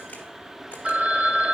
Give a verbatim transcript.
(no speech)